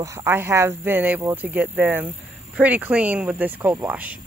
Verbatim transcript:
I have been able to get them pretty clean with this cold wash.